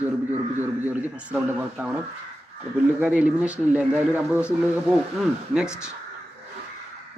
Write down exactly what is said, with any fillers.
ചെറുപ്പിച്ച് ചെറുപ്പിച്ച് ചെറുപ്പിച്ച് ചെറുപ്പിച്ച് first round പുറത്താവണം. അപ്പോൾ പുള്ളിക്കാർ elimination ഇല്ല, എന്തായാലും ഒരു അമ്പത് ദിവസത്തിലൊക്കെ പോകും. നെക്സ്റ്റ്